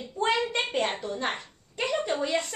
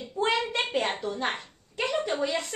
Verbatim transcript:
puente peatonal. ¿Qué es lo que voy a hacer?